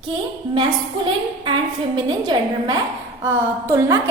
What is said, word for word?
कि masculine and feminine gender में तुलना